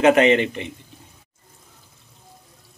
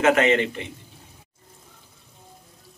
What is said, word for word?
తయారైపోయింది.